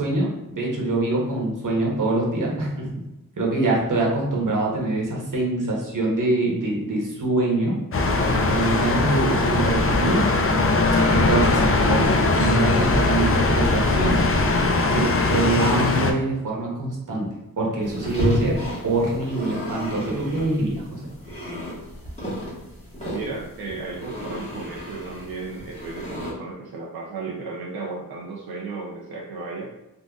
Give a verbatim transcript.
Sueño, de hecho yo vivo con sueño todos los días. Creo que ya estoy acostumbrado a tener esa sensación de, de, de sueño. Me encanta el, el dormir. Entonces, como una recomendación que duermas de forma constante, porque eso sí debe ser horrible para nosotros. ¿Tú qué elegirías, José? Mira, eh, ahí comparto con eso. Yo también eh, soy de esa persona que se la pasa literalmente aguantando sueño donde sea que vaya.